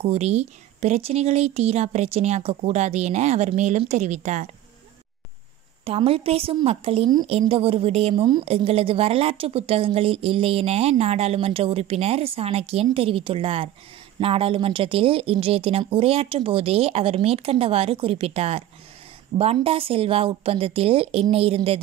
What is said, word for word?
கூறி பிரச்சனைகளை தீரா பிரச்சனையாக்கக்கூடாது என அவர் மேலும் தெரிவித்தார். தமிழ் பேசும் மக்களின் எந்த ஒரு விடயமும் எங்களது வரலாற்று புத்தகங்களில் இல்லை என நாடாளுமன்ற உறுப்பினர் சாணக்கியன் தெரிவித்துள்ளார். நாடாளுமன்றத்தில் இன்றைய தினம் உரையாற்றும் போதே அவர் மேற்கண்டவாறு குறிப்பிட்டார். பண்டா செல்வா ஒப்பந்தத்தில் என்ன இருந்தது,